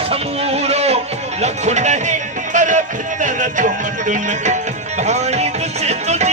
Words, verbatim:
समूरो लख नहीं पर भीतर जो मटन भाई तुझे तुझे